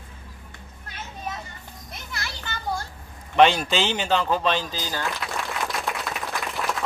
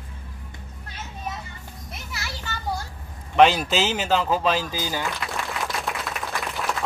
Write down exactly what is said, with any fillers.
bay tí miền tông có bay tí nè